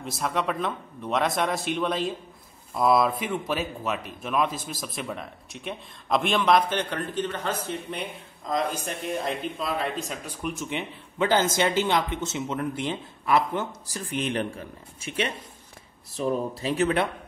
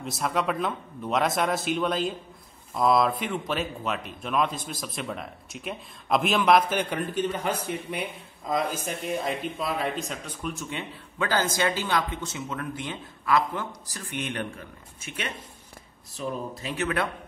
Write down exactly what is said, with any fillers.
विशाखापट्टनम दोबारा से आ रहा है सील वाला ये, और फिर ऊपर एक गुवाहाटी जो नॉर्थ ईस्ट में सबसे बड़ा है। ठीक है, अभी हम बात करें करंट की, हर स्टेट में इस तरह के आईटी पार्क, आईटी सेक्टर्स खुल चुके हैं, बट एनसीईआरटी में आपके कुछ इंपोर्टेंट दिए हैं, आपको सिर्फ यही लर्न करना है। ठीक है, सो थैंक यू बेटा।